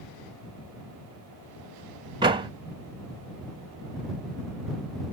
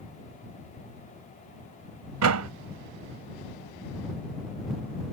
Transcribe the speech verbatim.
(no speech)